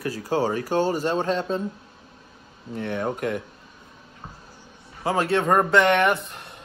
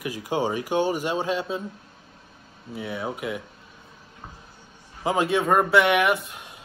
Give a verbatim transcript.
Because you're cold. Are you cold? Is that what happened? Yeah, okay. I'm going to give her a bath.